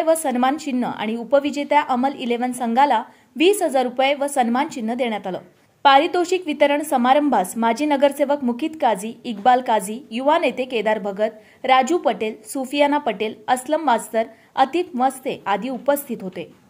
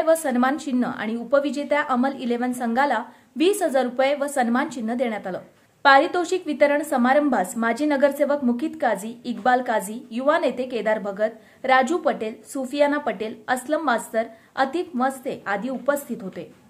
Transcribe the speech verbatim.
व सन्मान चिन्ह आणि उपविजेत्या अमल इलेव्हन संघाला वीस हजार रुपये व सन्मान चिन्ह देण्यात आलं। पारितोषिक वितरण समारंभास माजी नगरसेवक मुकीत काझी, इक्बाल काझी, युवा नेते केदार भगत, राजू पटेल, सुफियाना पटेल, असलम मास्तर, अतिक मस्ते आदी उपस्थित होते।